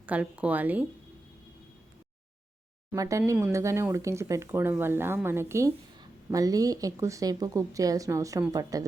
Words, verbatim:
కలుపుకోవాలి. మటన్ని ముందుగానే ఉడికించి పెట్టుకోవడం వల్ల మనకి మళ్ళీ ఎక్కువసేపు కుక్ చేయాల్సిన అవసరం పట్టదు.